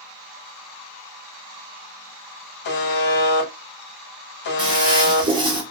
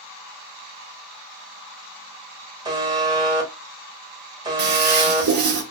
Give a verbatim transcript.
(no speech)